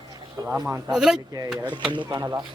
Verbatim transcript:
ರಾಮ ಅಂತ ಅದಕ್ಕೆ ಎರಡು ಕಣ್ಣು ಕಾಣಲ್ಲ.